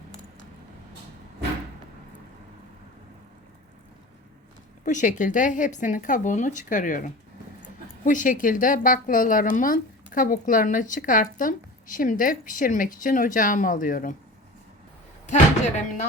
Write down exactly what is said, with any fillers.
Bu şekilde hepsinin kabuğunu çıkarıyorum. Bu şekilde baklalarımın kabuklarını çıkarttım. Şimdi pişirmek için ocağıma alıyorum. Tenceremin